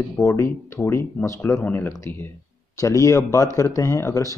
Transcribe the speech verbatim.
Body थोड़ी muscular होने लगती है। चलिए अब बात करते हैं अगर